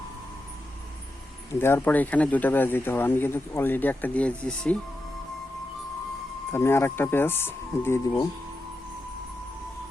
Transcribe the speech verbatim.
দেওয়ার পরে এখানে দুটা পেঁয়াজ দিতে হবে। আমি কিন্তু অলরেডি একটা দিয়ে দিয়েছি, তো আমি আর একটা পেঁয়াজ দিয়ে দিব।